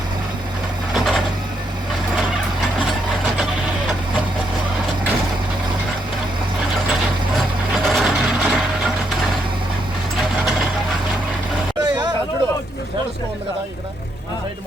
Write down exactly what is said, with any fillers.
ఉంది కదా ఇక్కడ